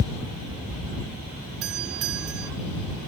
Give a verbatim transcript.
(no speech)